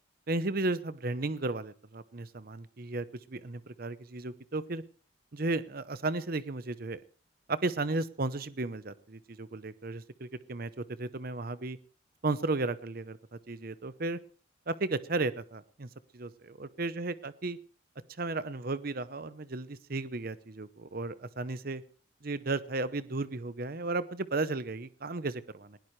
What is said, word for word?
कहीं से भी जैसे आप ब्रांडिंग करवा लेता था अपने सामान की या कुछ भी अन्य प्रकार की चीज़ों की, तो फिर जो है अ, आसानी से देखिए मुझे जो है काफ़ी आसानी से स्पॉन्सरशिप भी मिल जाती थी चीज़ों को लेकर। जैसे क्रिकेट के मैच होते थे, तो मैं वहाँ भी स्पॉन्सर वगैरह कर लिया करता था चीज़ें, तो फिर काफ़ी एक अच्छा रहता था इन सब चीज़ों से। और फिर जो है काफ़ी अच्छा मेरा अनुभव भी रहा और मैं जल्दी सीख भी गया चीज़ों को और आसानी से जो ये डर था अभी दूर भी हो गया है और अब मुझे पता चल गया है कि काम कैसे करवाना है।